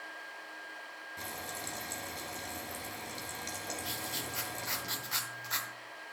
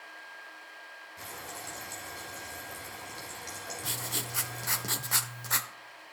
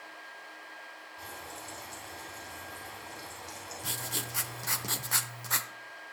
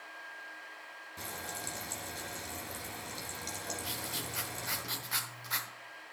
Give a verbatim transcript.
(no speech)